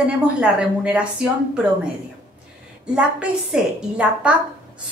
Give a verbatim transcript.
Tenemos la remuneración promedio. La P C y la P A P